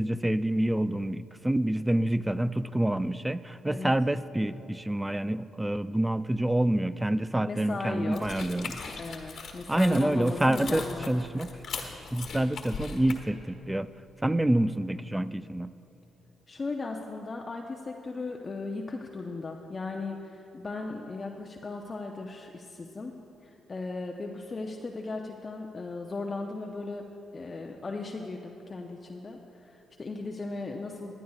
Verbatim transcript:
sevdiğim, iyi olduğum bir kısım. Birisi de müzik, zaten tutkum olan bir şey. Ve serbest bir işim var, yani e, bunaltıcı olmuyor. Kendi saatlerimi Mesai kendim yok. ayarlıyorum. Evet, Aynen öyle, o serbest çalışmak, serbest çalışmak iyi hissettiriyor. Sen memnun musun peki şu anki içinden? Şöyle aslında I T sektörü e, yıkık durumda. Yani ben yaklaşık altı aydır işsizim. E, ve bu süreçte de gerçekten e, zorlandım ve böyle e, arayışa girdim kendi içimde. İşte İngilizcemi nasıl